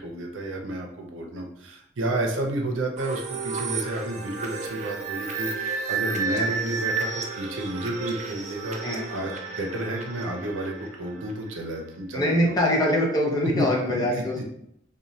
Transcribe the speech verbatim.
ठोक देता है, यार मैं आपको बोल रहा हूँ। या ऐसा भी हो जाता है उसको पीछे, जैसे आपने बिल्कुल अच्छी बात बोली कि अगर मैं रूठ बैठा तो पीछे मुझे कोई ठोक देगा, तो आज बेटर है कि मैं आगे वाले को ठोक दूँ तो चला चल नहीं, नहीं, जाता हूँ। आगे वाले को टोक दो नहीं, और मज़ाक जी, दो। जी।